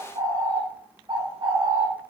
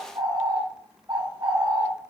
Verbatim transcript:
(no speech)